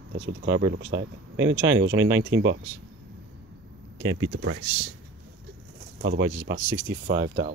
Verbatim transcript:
That's what the carburetor looks like. Made in China. It was only nineteen bucks. Can't beat the price. Otherwise, it's about sixty-five dollars.